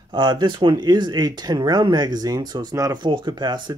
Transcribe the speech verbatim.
Uh, this one is a ten round magazine, so it's not a full capacity.